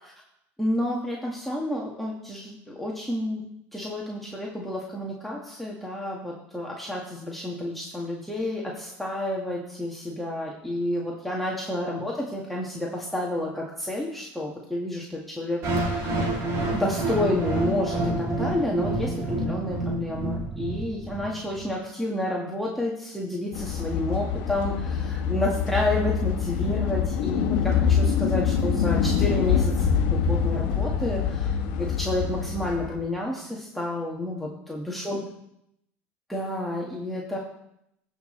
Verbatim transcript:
Но при этом всём он тяж очень тяжело этому человеку было в коммуникации, да, вот общаться с большим количеством людей, отстаивать себя. И вот я начала работать, я прям себе поставила как цель, что вот я вижу, что этот человек достойный, может и так далее, но вот есть определенные проблемы. И я начала очень активно работать, делиться своим опытом, настраивать, мотивировать. И вот я хочу сказать, что за четыре месяца такой плотной работы этот человек максимально поменялся, стал, ну вот, душой Да, и это